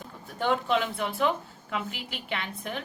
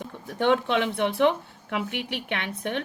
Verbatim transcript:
The third column is also completely cancelled.